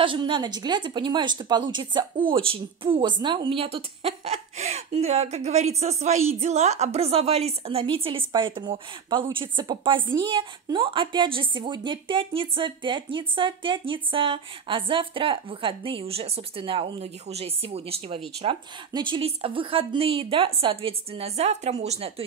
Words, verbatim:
Ложим на ночь глядя, понимаю, что получится очень поздно. У меня тут, как говорится, свои дела образовались, наметились, поэтому получится попозднее. Но, опять же, сегодня пятница, пятница, пятница, а завтра выходные уже, собственно, у многих уже с сегодняшнего вечера начались выходные, да, соответственно, завтра можно, то есть